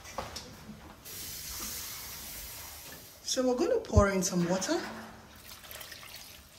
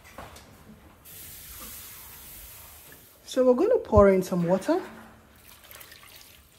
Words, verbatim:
So we're going to pour in some water.